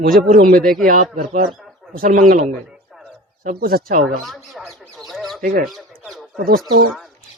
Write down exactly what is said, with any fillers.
मुझे पूरी उम्मीद है कि आप घर पर कुशल मंगल होंगे, सब कुछ अच्छा होगा। ठीक है, तो दोस्तों